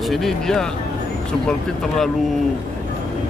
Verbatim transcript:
Sini dia seperti terlalu